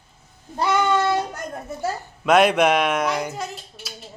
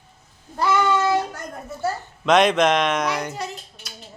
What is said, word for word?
Bye bye bye.